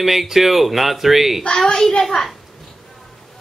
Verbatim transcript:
Make two, not three. But I want you to try.